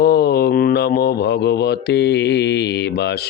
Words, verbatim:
ওং নমো ভগবতে বাসুদেবায়।